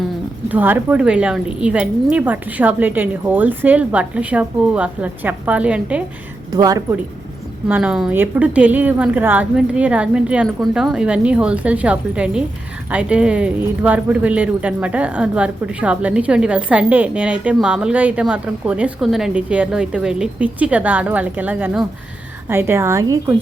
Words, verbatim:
ద్వారపూడి వెళ్ళామండి. ఇవన్నీ బట్టల షాపులేట్ అండి, హోల్సేల్ బట్టల షాపు. అసలు చెప్పాలి అంటే ద్వారపూడి మనం ఎప్పుడు తెలియదు, మనకి రాజమండ్రి రాజమండ్రి అనుకుంటాం. ఇవన్నీ హోల్సేల్ షాపులు అండి. అయితే ఈ ద్వారపూడి వెళ్ళే రూట్ అనమాట. ద్వారపూడి షాపులన్నీ చూడండి. ఇవాళ సండే, నేనైతే మామూలుగా అయితే మాత్రం కొనేసుకుందానండి చీరలో అయితే వెళ్ళి, పిచ్చి కదా ఆడవాళ్ళకి ఎలాగాను. అయితే ఆగి కొంచెం